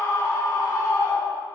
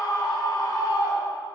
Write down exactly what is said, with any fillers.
(no speech)